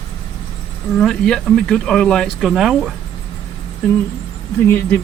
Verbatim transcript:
Right, yeah, my good oil light's gone out, and I think it did